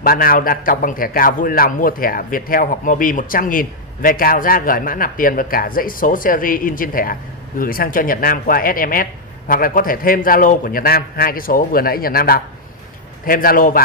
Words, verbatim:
Bạn nào đặt cọc bằng thẻ cào vui lòng mua thẻ Viettel hoặc Mobi một trăm nghìn về cào ra gửi mã nạp tiền và cả dãy số series in trên thẻ gửi sang cho Nhật Nam qua ét em ét, hoặc là có thể thêm Zalo của Nhật Nam, hai cái số vừa nãy Nhật Nam đọc. Thêm Zalo vào